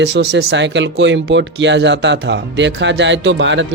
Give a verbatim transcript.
देशों से साइकिल को इंपोर्ट किया जाता था। देखा जाए तो भारत